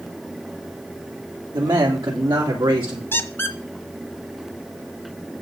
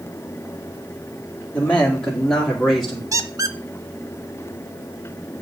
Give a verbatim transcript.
The man could not have raised him.